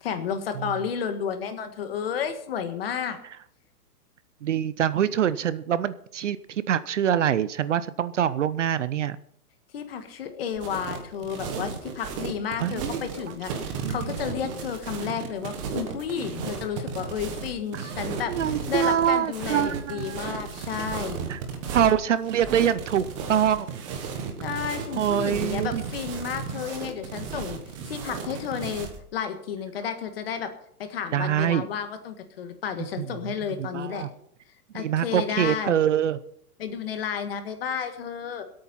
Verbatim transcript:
แถมลงสตอรี่รัวๆแน่นอนเธอเอ้ยสวยมากดีจังเฮ้ยเชิญฉันแล้วมันที่ที่พักชื่ออะไรฉันว่าฉันต้องจองล่วงหน้านะเนี่ยที่พักชื่อเอวาเธอแบบว่าที่พักดีมากเธอเข้าไปถึงอ่ะเขาก็จะเรียกเธอคำแรกเลยว่าคุณผู้หญิงเธอจะรู้สึกว่าเอ้ยฟินฉันแบบได้รับการดูแลดีมากใช่เขาช่างเรียกได้อย่างถูกต้องใช่คุณผู้หญิงเนี่ยแบบฟินมากเธอยังไงเดี๋ยวฉันส่งที่พักให้เธอในไลน์อีกทีหนึ่งก็ได้เธอจะได้แบบไปถามวันเวลาว่างว่าตรงกับเธอหรือเปล่าเดี๋ยวฉันส่งให้เลยตอนนี้แหละโอดีเคมากโอเคได้เธอไปดูในไลน์นะบ๊ายบายเธอ